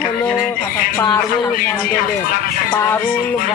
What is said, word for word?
halo parul mandele parul